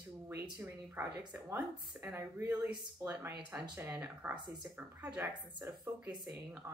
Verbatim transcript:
to way too many projects at once, and I really split my attention across these different projects instead of focusing on